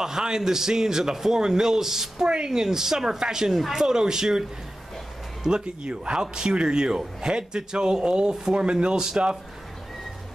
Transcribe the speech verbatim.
Behind the scenes of the Foreman Mills spring and summer fashion photo shoot. Look at you. How cute are you? Head to toe, all Foreman Mills stuff.